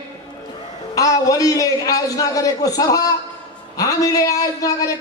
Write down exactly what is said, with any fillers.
आ वलीले आयोजना गरेको सभा हामीले आयोजना गरेको